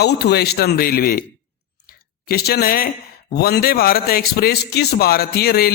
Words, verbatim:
South western railway. Question है Vande Bharat express किस भारतीय रेल